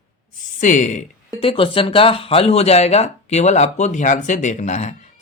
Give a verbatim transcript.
से। क्वेश्चन का हल हो जाएगा, केवल आपको ध्यान से देखना है।